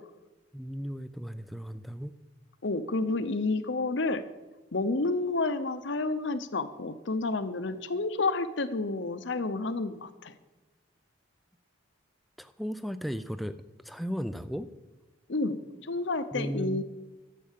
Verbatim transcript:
음료에도 많이 들어간다고? 어, 그리고 이거를 먹는 거에만 사용하지도 않고 어떤 사람들은 청소할 때도 사용을 하는 것 같아. 청소할 때 이거를 사용한다고? 응, 청소할 때 이, 먹는,